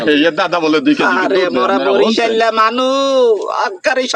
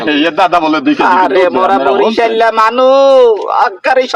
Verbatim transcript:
দাদা বলে দুই কেজি। আরে মোরা বরিশাল্লা মানু আকারে